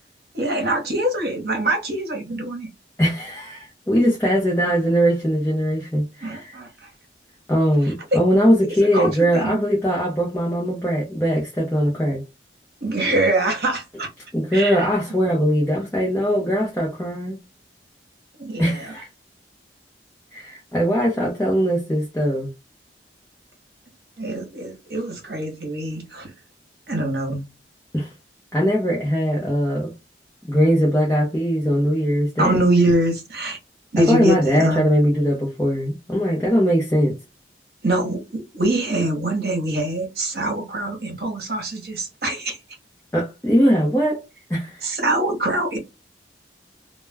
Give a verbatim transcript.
Yeah, and our kids are like my kids are even doing it. We just pass it down generation to generation. Um, oh, when I was a kid, a girl, thing. I really thought I broke my mama back stepping on the crack. Girl. Girl, I swear I believed it. I was like, no, girl, I start crying. Yeah. Like, why is y'all telling us this stuff? It, it, it was crazy. We, I don't know. I never had uh, greens and black eyed peas on New Year's Day. On New Year's. Did I you get my dad uh, tried to make me do that before. I'm like, that don't make sense. No, we had, one day we had sauerkraut and Polish sausages. uh, you had what? Sauerkraut.